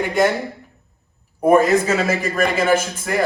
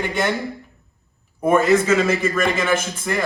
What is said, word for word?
again, or is going to make it great again, I should say.